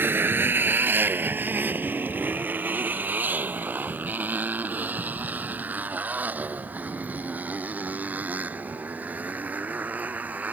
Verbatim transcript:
(no speech)